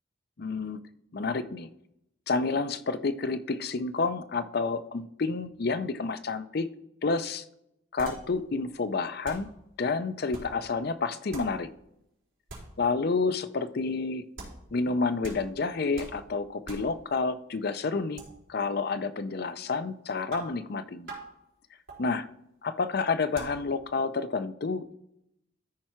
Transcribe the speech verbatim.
Hmm, menarik nih. Camilan seperti keripik singkong atau emping yang dikemas cantik plus kartu info bahan dan cerita asalnya pasti menarik. Lalu seperti minuman wedang jahe atau kopi lokal juga seru nih kalau ada penjelasan cara menikmatinya. Nah, apakah ada bahan lokal tertentu